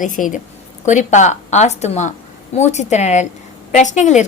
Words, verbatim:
செய்து குறிப்பா ஆஸ்துமா, மூச்சு திணறல் பிரச்சனைகள்